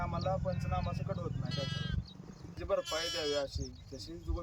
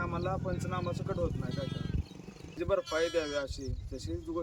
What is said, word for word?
आम्हाला पंचनामा सकट होत नाही, त्याच्या भरपाई द्यावी अशी, तशी